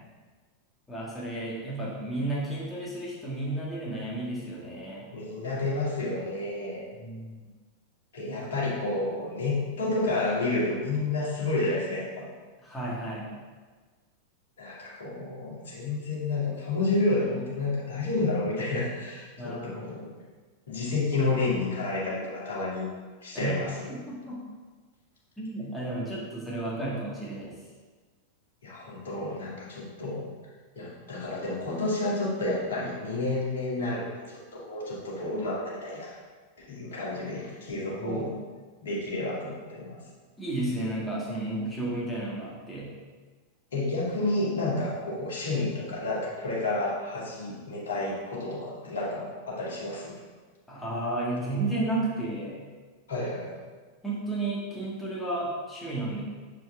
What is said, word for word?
うわ、それ、やっぱみんな筋トレする人みんな出る悩みですよね。みんな出ますよね。うん。で、やっぱりこう、ネットとか見るとみんなすごいじゃないですか、やっぱ。はいはい。なんかこう、全然なんか保てるようで本当になんか大丈夫なのみたいな、ちょっとこう、自責の念に駆られたりとかたまにしちゃいます。あ、でもちょっとそれわかるかもしれないです。いや、本当なんかちょっと、いや、だからでも今年はちょっとやっぱりにねんめになるんで、ちょっともうちょっとこう、上手くなりたいなっていう感じで継続をできればと思ってます。いいですね。なんかその目標みたいなのがあって。え、逆になんかこう、趣味とかなんかこれから始めたいこととかってなんかあったりします？ああ、いや、全然なくて、はいはいはい。本当に筋トレが趣味なん